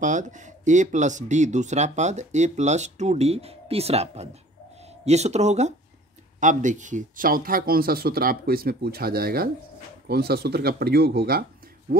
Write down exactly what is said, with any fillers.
पद, ए plus D दूसरा पद, ए प्लस टू डी तीसरा पद, ये सूत्र होगा। अब देखिए चौथा कौन सा सूत्र आपको इसमें पूछा जाएगा, कौन सा सूत्र का प्रयोग होगा।